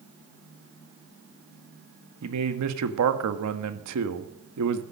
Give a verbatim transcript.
He made Mister Barker run them too. It was